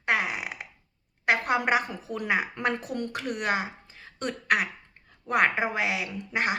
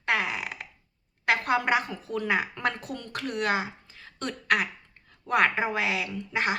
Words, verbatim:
แต่แต่ความรักของคุณน่ะมันคลุมเครืออึดอัดหวาดระแวงนะคะ